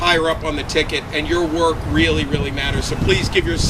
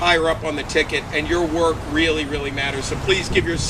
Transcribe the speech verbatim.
higher up on the ticket, and your work really, really matters. So please give yourself